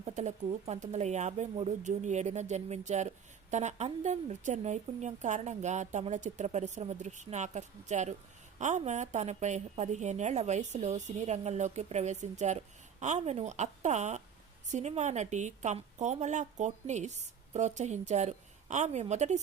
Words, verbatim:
దంపతులకు పంతొమ్మిది వందల యాభై మూడు జూన్ ఏడున జన్మించారు. తన అందం, నృత్య నైపుణ్యం కారణంగా తమిళ చిత్ర పరిశ్రమ దృష్టిని ఆకర్షించారు. ఆమె తన పదిహేనేళ్ల వయసులో సినీ రంగంలోకి ప్రవేశించారు. ఆమెను అత్త సినిమా నటి కోమలా కోట్నీస్ ప్రోత్సహించారు. ఆమె మొదటి